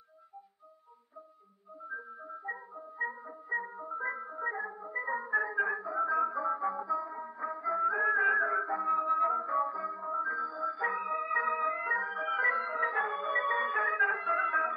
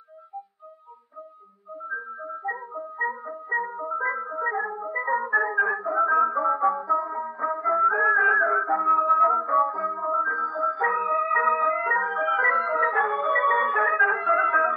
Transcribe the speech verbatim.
(no speech)